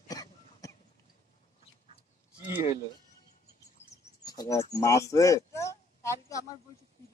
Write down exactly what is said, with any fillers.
কি হলো? মাছ